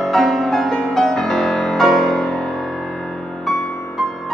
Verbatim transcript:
(no speech)